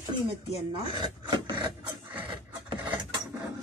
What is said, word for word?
ಈ ಮೆತ್ತಿಯನ್ನು